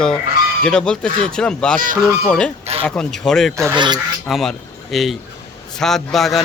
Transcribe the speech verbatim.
তো যেটা বলতে চেয়েছিলাম, বার্ড ফ্লুর পরে এখন ঝড়ের কবলে আমার এই ছাদ বাগান